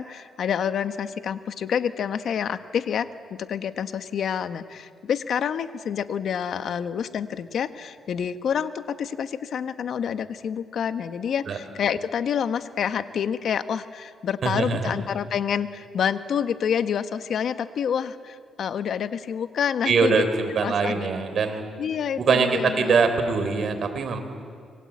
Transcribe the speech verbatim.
ada organisasi kampus juga gitu ya, Mas, ya, yang aktif ya untuk kegiatan sosial. Nah, tapi sekarang nih sejak udah, eee, lulus dan kerja, jadi kurang tuh partisipasi ke sana karena udah ada kesibukan. Nah, jadi ya Nah. kayak itu tadi loh, Mas, kayak hati ini kayak, wah, bertaruh gitu antara pengen bantu gitu ya jiwa sosialnya, tapi wah, eee, udah ada kesibukan. Nah, Iya, kayak udah gitu sih kesibukan lain perasaannya. ya, dan Iya, itu bukannya kita dia. tidak peduli ya, tapi mem